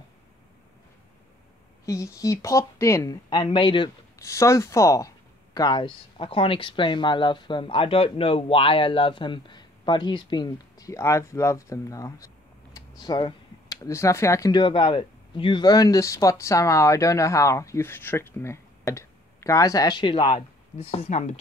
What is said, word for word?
He, he popped in and made it so far. Guys, I can't explain my love for him. I don't know why I love him, but he's been, I've loved him now. So, there's nothing I can do about it. You've earned this spot somehow. I don't know how. You've tricked me. Guys, I actually lied. This is number two.